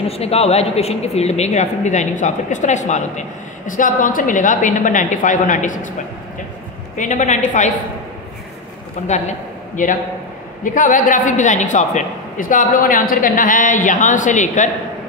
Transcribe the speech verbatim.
उसने कहा हुआ है एजुकेशन की फील्ड में ग्राफिक डिज़ाइनिंग सॉफ्टवेयर किस तरह इस्तेमाल होते हैं। इसका आपको आंसर मिलेगा पेज नंबर नाइन्टी फाइव और नाइन्टी सिक्स पर। Page number ninety five open कर लें, ये रहा, लिखा हुआ है ग्राफिक डिज़ाइनिंग सॉफ्टवेयर। इसका आप लोगों ने आंसर करना है यहाँ से लेकर